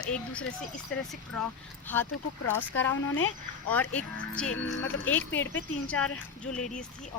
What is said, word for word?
एक दूसरे से इस तरह से क्रॉस हाथों को क्रॉस करा उन्होंने, और एक मतलब एक पेड़ पे तीन चार जो लेडीज़ थी